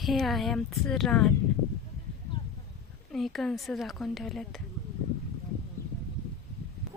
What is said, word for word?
हे आहे आमचं रान. हे कंस झाकून ठेवलेत.